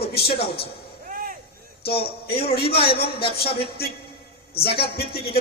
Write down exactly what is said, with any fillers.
বিষয়টা হচ্ছে। তো এই হলো রিবা এবং ব্যবসা ভিত্তিক, যাকাত ভিত্তিক